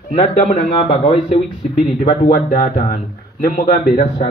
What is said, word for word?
Naddamu nangamba nga wayise weeks bbiri tebatuwadde ataano ne mugamba era